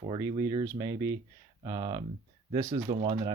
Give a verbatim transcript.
forty liters maybe. Um, this is the one that